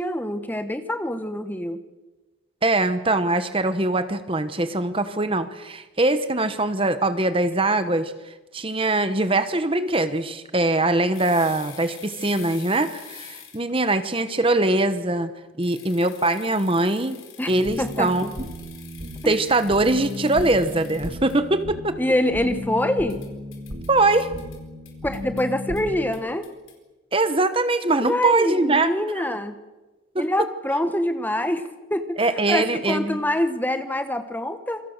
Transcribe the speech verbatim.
um, que é bem famoso no Rio. É, então, acho que era o Rio Waterplant. Esse eu nunca fui, não. Esse que nós fomos, a Aldeia das Águas, tinha diversos brinquedos, é, além da, das piscinas, né? Menina, aí tinha tirolesa. E, e meu pai e minha mãe, eles são testadores de tirolesa, né? E ele, ele foi? Foi. Depois da cirurgia, né? Exatamente, mas não Ai, pode, né? Menina, ele apronta demais. É, ele, quanto ele... mais velho, mais apronta.